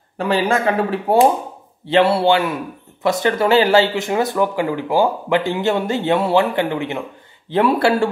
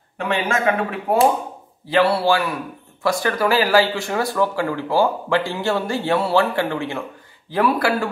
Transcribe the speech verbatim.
நம்ம என்ன கண்டுபிடிப்போம் எம் ஒன் ஃபர்ஸ்ட் எடுத்தோடனே எல்லா ஈக்குவேஷனுமே ஸ்லோப் கண்டுபிடிப்போம் பட் இங்கே வந்து எம் ஒன் கண்டுபிடிக்கணும் எம் கண்டு